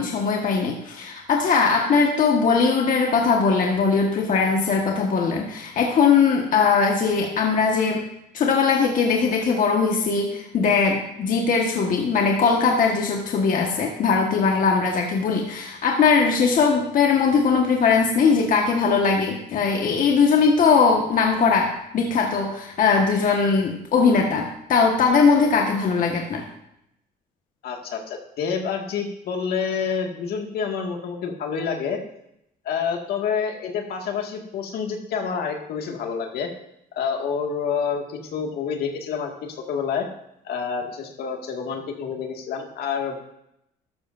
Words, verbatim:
সময় পাই নাই। আচ্ছা, আপনার তো বলিউডের কথা বললেন, বলিউড প্রিফারেন্সের কথা বললেন। এখন যে আমরা যে ছোটবেলা থেকে দেখে দেখে বড় হয়েছি দেব জিতের ছবি, মানে কলকাতার যেসব ছবি আছে ভারতী বাংলা আমরা যাকে বলি, আপনার সেসবের মধ্যে কোনো প্রিফারেন্স নেই যে কাকে ভালো লাগে? এই দুজনই তো নাম করা বিখ্যাত দুজন অভিনেতা, তাও তাদের মধ্যে কাকে ভালো লাগে আপনার? আচ্ছা আচ্ছা, দেব আর জিৎ বললে দুজনকে আমার মোটামুটি ভালোই লাগে। আহ, তবে এদের পাশাপাশি প্রসেনজিৎকে আমার আরেকটু বেশি ভালো লাগে। আহ, ওর আহ, কিছু মুভি দেখেছিলাম আর কি ছোটবেলায়। আহ, বিশেষ করে হচ্ছে রোমান্টিক মুভি দেখেছিলাম। আর